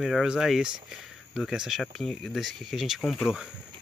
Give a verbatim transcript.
melhor usar esse do que essa chapinha desse que a gente comprou.